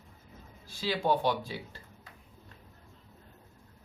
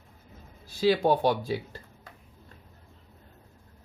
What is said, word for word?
shape of object.